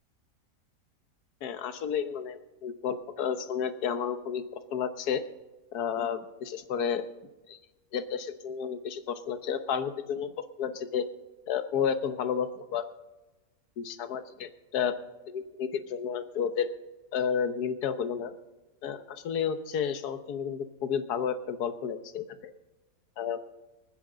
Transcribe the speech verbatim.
হ্যাঁ, আসলে মানে গল্পটা শুনে আর কি আমারও খুবই কষ্ট লাগছে। আহ বিশেষ করে দেবদাসের জন্য অনেক বেশি কষ্ট লাগছে, আর পার্বতীর জন্য কষ্ট লাগছে যে আহ, ও এত ভালোবাসতো বা এই সামাজিক একটা রীতিনীতির জন্য আর কি ওদের আহ, মিলটা হলো না। আহ, আসলে হচ্ছে শরৎচন্দ্র কিন্তু খুবই ভালো একটা গল্প লেগেছে এখানে।